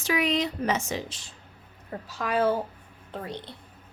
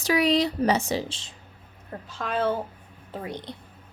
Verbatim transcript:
Mystery message for pile three.